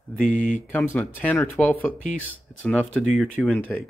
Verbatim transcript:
The comes in a ten or twelve foot piece. It's enough to do your two intakes.